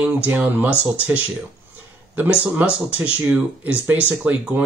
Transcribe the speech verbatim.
down muscle tissue. The muscle, muscle tissue is basically going